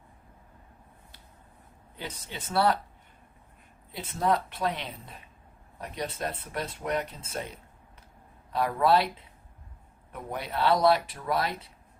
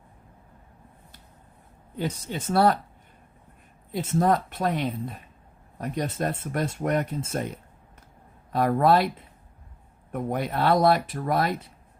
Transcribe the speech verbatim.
it's it's not it's not planned. I guess that's the best way I can say it. I write the way I like to write,